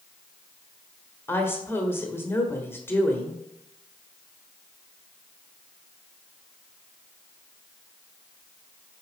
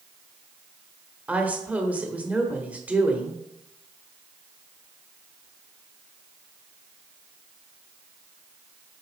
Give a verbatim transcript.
I suppose it was nobody's doing.